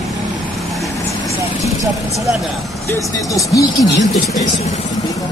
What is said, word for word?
Pizza venezolana desde dos mil quinientos pesos.